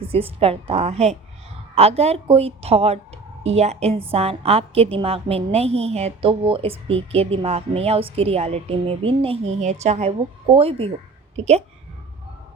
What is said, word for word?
Exist करता है। अगर कोई थॉट या इंसान आपके दिमाग में नहीं है तो वो एस पी के दिमाग में या उसकी रियलिटी में भी नहीं है, चाहे वो कोई भी हो। ठीक है।